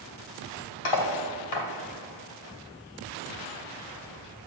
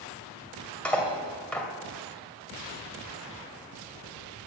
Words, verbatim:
(no speech)